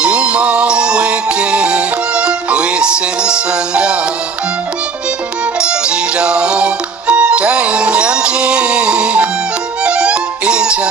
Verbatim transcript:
nyuma weke wesen sanda jira time yam